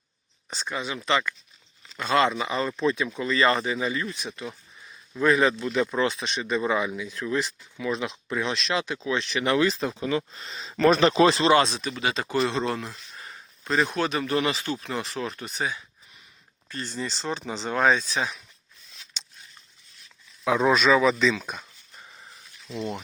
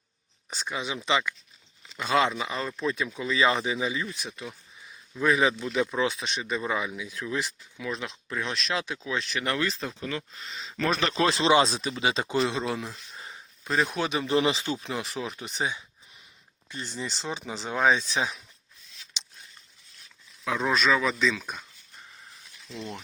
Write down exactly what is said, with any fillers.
скажімо так, гарна. Але потім, коли ягоди нальються, то вигляд буде просто шедевральний. Цю виставку можна пригощати когось чи на виставку, ну, можна когось вразити буде такою гроною. Переходимо до наступного сорту. Це пізній сорт, називається рожева димка. От.